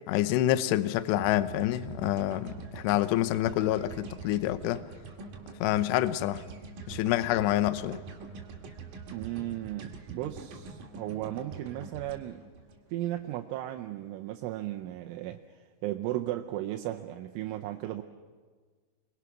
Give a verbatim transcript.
عايزين نفصل بشكل عام، فاهمني؟ آه احنا على طول مثلا بناكل اللي هو الاكل التقليدي او كده. فمش عارف بصراحه، مش في دماغي حاجه معينه اقصد يعني. مم، بص، هو ممكن مثلا في هناك مطاعم مثلا آه، آه، برجر كويسة، يعني في مطعم كده